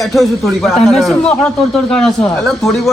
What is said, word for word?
બેઠો છું થોડીક વાર. તમે શું મોકળો તોડ તોડ કરો છો? એટલે થોડીક